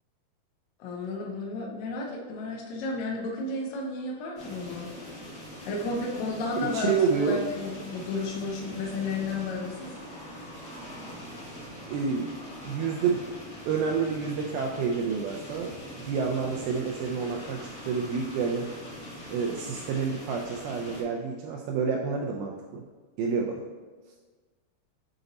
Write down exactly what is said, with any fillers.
Anladım. Bunu me merak ettim, araştıracağım. Yani, bakınca insan niye yapar ki bunu? Hani, komple konudan da Bir şey oluyor. bahsediyorlar. Bu bu duruş muruş meselelerinden bağımsız. Eee, yüzde önemli bir yüzde kâr pay veriyorlar sana. Bir yandan da senin eserin olmaktan çıktığı büyük bir yani, eee, sistemin bir parçası hâline geldiği için aslında böyle yapmaları da mantıklı. Geliyor bana.